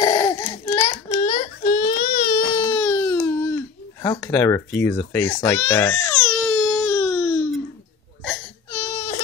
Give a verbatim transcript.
How could I refuse a face like that?